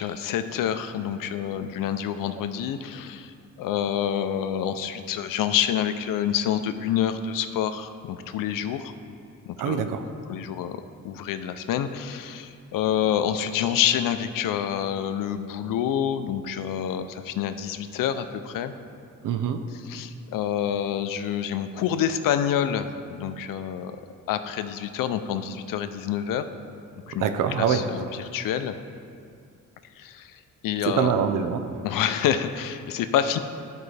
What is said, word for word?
Heu, sept heures donc heu, du lundi au vendredi. Heu, ensuite, heu, j'enchaîne avec, heu, une séance de une heure de sport, donc tous les jours, donc Ah oui, heu, d'accord. tous les jours, heu, ouvrés de la semaine. Heu, ensuite j'enchaîne avec, heu, le boulot, donc heu, ça finit à dix-huit heures à peu près. Mmh mh. Heu, je j'ai mon cours d'espagnol donc heu, après dix-huit heures, donc entre dix-huit heures et dix-neuf heures, donc une D'accord, ah ouais. classe, heu, virtuelle. Et C'est pas heu mal, hein, déjà, hein. ouais, et c'est pas fi